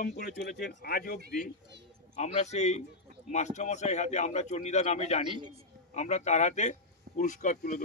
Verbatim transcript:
করে চলেছেন আজ অবধি আমরা সেই মাস্টারমশাই হাতে, আমরা চন্ডিদা নামে জানি, আমরা তার হাতে পুরস্কার তুলে দেব।